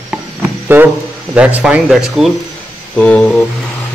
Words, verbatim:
तो that's fine, that's cool. तो